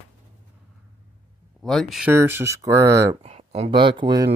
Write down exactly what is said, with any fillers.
Like, share, subscribe. I'm back with